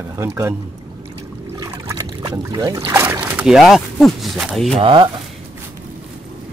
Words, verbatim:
hơn cân, cân dưới kìa. Ui giời. Đó.